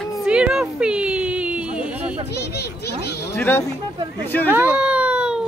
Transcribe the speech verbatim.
Zero feet. Giraffe. Wow.